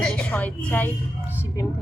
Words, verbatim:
স্বেচ্ছায় শিপিং